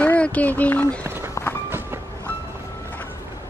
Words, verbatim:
We're gigging.